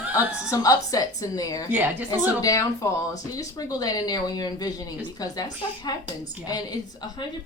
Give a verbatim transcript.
ups, some upsets in there. Yeah, just and a little. some downfalls. You just sprinkle that in there when you're envisioning just, because that stuff happens, yeah. and it's a hundred